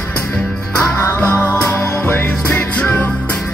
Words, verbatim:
I'll always be true.